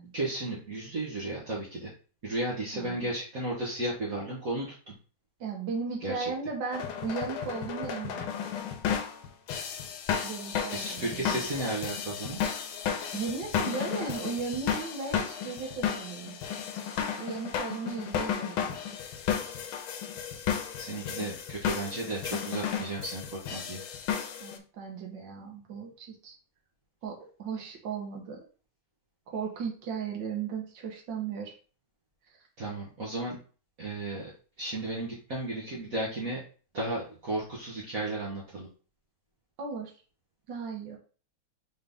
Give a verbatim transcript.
Kesin yüzde yüz rüya tabii ki de. Rüya değilse ben Yani gerçekten orada siyah bir varlığın kolunu tuttum. ya benim Gerçekten. hikayemde ben uyanık olduğumu yanımda benimkinde de. Peki sesi ne alaka o zaman? Ne bileyim böyle yani uyanığım ve şöyle takılıyorum. Uyanık olduğumu yüzde yüz biliyorum. Seninki de kötü bence de çok uzatmayacağım sen korkma diye. Evet bence de ya bu hiç ho- hoş olmadı. Korku hikayelerinden hiç hoşlanmıyorum. Tamam. O zaman eee, şimdi benim gitmem gerekiyor. Bir dahakine daha korkusuz hikayeler anlatalım. Olur. Daha iyi olur.